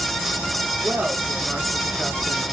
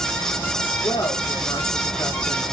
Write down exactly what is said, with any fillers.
Well, the narcissist has been